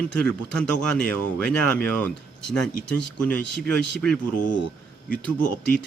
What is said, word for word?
를 못한다고 하네요. 왜냐하면 지난 이천십구 년 십일월 십일부로 유튜브 업데이트